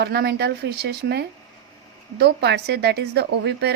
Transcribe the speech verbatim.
ornamental fishes में दो parts है, दैट इज द ओविपेरा